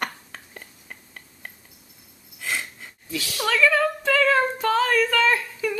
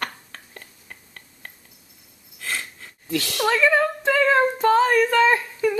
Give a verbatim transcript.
Look at how big our bodies are.